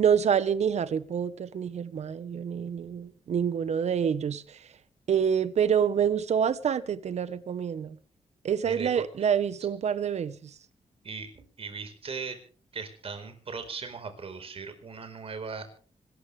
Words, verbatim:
No sale ni Harry Potter, ni Hermione, ni ninguno de ellos. Eh, pero me gustó bastante, te la recomiendo. Esa es Mire, la, co- la he visto un par de veces. y, y viste que están próximos a producir una nueva